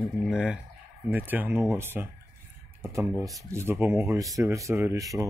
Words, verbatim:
не, не тягнулося, а там з допомогою сили все вирішувало.